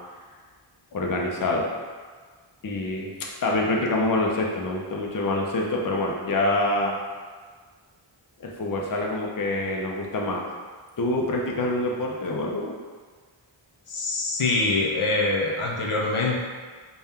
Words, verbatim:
organizado. Y también practicamos baloncesto, nos gusta mucho el baloncesto, pero bueno, ya el fútbol sala como que nos gusta más. ¿Tú practicas algún deporte o algo? Sí, eh, anteriormente